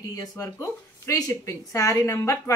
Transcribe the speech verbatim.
Years వరకు free shipping. Sari number